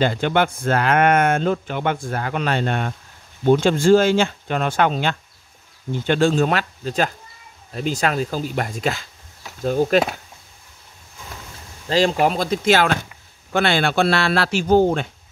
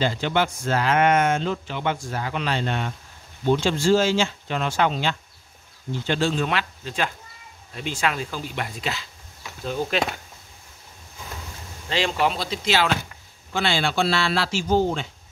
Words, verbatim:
Để cho bác giá nốt cho bác giá con này là bốn trăm rưỡi nhá, cho nó xong nhá. Nhìn cho đỡ ngứa mắt, được chưa? Đấy, bình xăng thì không bị bể gì cả. Rồi ok. Đây em có một con tiếp theo này. Con này là con Nativo này.